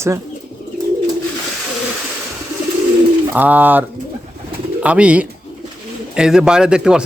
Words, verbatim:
আর আমি এই যে বাইরে দেখতে পাচ্ছি